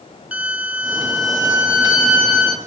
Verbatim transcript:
(no speech)